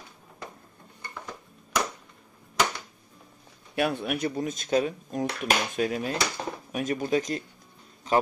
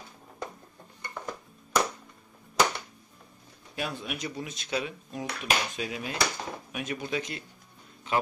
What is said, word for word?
Yalnız önce bunu çıkarın. Unuttum ben söylemeyi. Önce buradaki